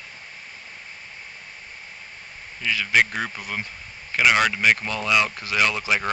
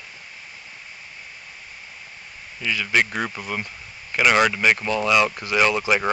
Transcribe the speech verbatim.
There's a big group of them. Kind of hard to make them all out because they all look like